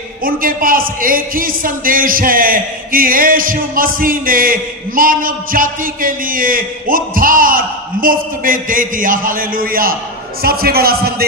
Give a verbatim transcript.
उनके पास एक ही संदेश है कि यीशु मसीह ने मानव जाति के लिए उद्धार मुफ्त में दे दिया। हालेलुया। सबसे बड़ा संदेश